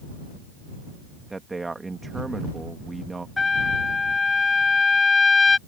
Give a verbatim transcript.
that they are interminable, we know.